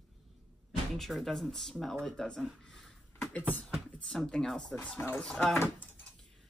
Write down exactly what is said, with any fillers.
Making sure it doesn't smell. It doesn't. It's it's something else that smells. Um,